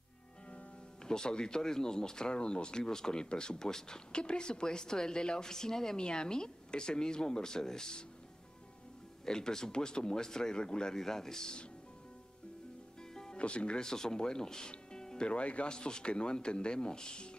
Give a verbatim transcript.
Los auditores nos mostraron los libros con el presupuesto. ¿Qué presupuesto? ¿El de la oficina de Miami? Ese mismo, Mercedes. El presupuesto muestra irregularidades. Los ingresos son buenos, pero hay gastos que no entendemos.